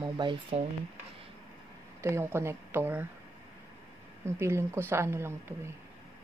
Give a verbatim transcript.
mobile phone. Ito yung connector. Yung feeling ko sa ano lang to eh.